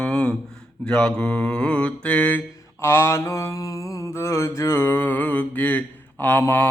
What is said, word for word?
জগতে আনন্দ যোগে আমার